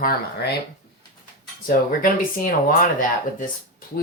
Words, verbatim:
karma, right? So we're going to be seeing a lot of that with this